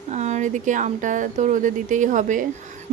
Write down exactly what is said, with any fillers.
আর এদিকে আমটা তো রোদে দিতেই হবে,